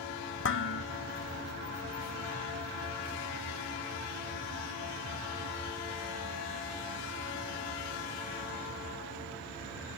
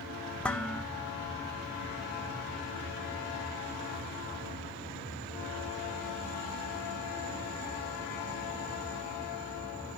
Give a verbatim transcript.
(no speech)